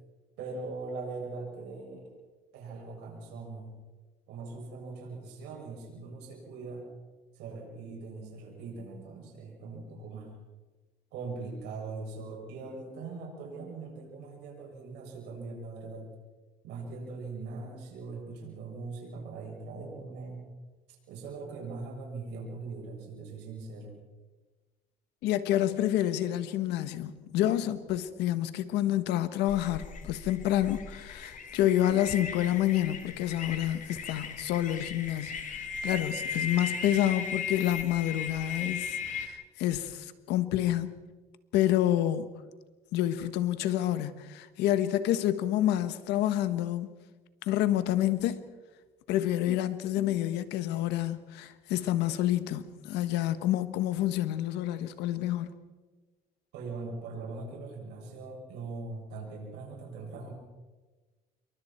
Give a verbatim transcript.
pero la verdad que es algo cansón. Como sufre muchas lesiones y si uno se cuida, se repiten y se repiten, entonces es como un poco más complicado eso. Y ahorita en la actualidad me mantengo más yendo al gimnasio también, la verdad. Más yendo al gimnasio, escuchando música para distraerme. Eso es lo que más hago en mis tiempos libres, si te soy sincero. ¿Y a qué horas prefieres ir al gimnasio? Yo, so- pues digamos que cuando entraba a trabajar, pues temprano, yo iba a las cinco de la mañana porque a esa hora está solo el gimnasio. Claro, es, es más pesado porque la madrugada es, es compleja, pero yo disfruto mucho esa hora. Y ahorita que estoy como más trabajando remotamente, prefiero ir antes de mediodía, que esa hora está más solito. Allá, ¿cómo, cómo funcionan los horarios? ¿Cuál es mejor? Oye, bueno, por lo menos aquí en los gimnasios no tan temprano, tan temprano.